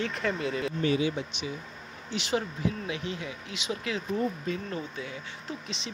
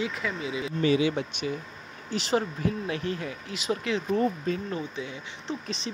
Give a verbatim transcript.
एक है मेरे मेरे बच्चे। ईश्वर भिन्न नहीं है, ईश्वर के रूप भिन्न होते हैं। तो किसी